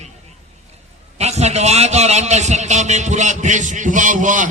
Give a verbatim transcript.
खंडवा और अंधश्रद्धा में पूरा देश डूबा हुआ है।